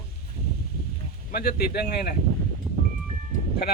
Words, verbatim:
มันจะติดยังไงนะ